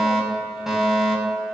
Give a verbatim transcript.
(no speech)